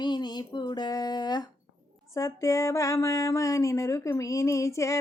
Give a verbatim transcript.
रुक्मिणी पुढं सत्यभामा म्हणीन रुक्मिणीच्या